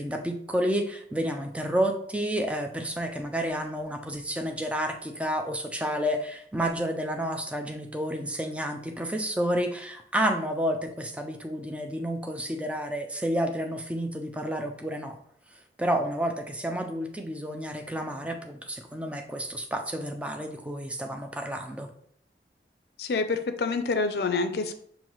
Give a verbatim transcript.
da piccoli veniamo interrotti, ehm, persone che magari hanno una posizione gerarchica o sociale maggiore della nostra, genitori, insegnanti, professori, hanno a volte questa abitudine di non considerare se gli altri hanno finito di parlare oppure no. Però una volta che siamo adulti bisogna reclamare appunto, secondo me, questo spazio verbale di cui stavamo parlando. Sì, hai perfettamente ragione, anche s